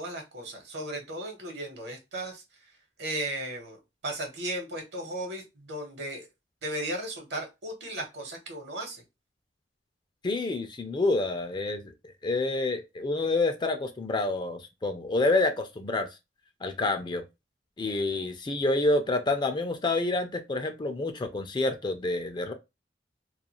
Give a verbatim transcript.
todas las cosas, sobre todo incluyendo estas eh, pasatiempos, estos hobbies, donde debería resultar útil las cosas que uno hace. Sí, sin duda. Es, eh, uno debe estar acostumbrado, supongo, o debe de acostumbrarse al cambio. Y sí, yo he ido tratando, a mí me gustaba ir antes, por ejemplo, mucho a conciertos de, de rock.